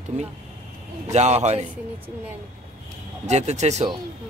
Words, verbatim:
তুমি যাওয়া হয়নি, যেতে চাইছো?